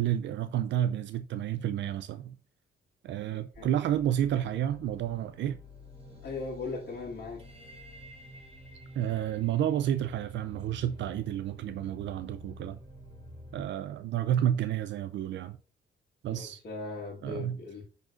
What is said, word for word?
الرقم ده بنسبة ثمانين في المية مثلا. آه، كلها حاجات بسيطة الحقيقة. موضوع ايه ايوه بقول لك تمام معاك. آه، الموضوع بسيط الحقيقة، فاهم؟ مفهوش التعقيد اللي ممكن يبقى موجود عندكم وكده. آه، درجات مجانية زي ما بيقولوا يعني. بس بس آه، ب... آه، ب...